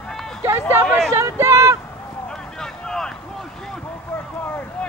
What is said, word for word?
Go, Selma, shut it down!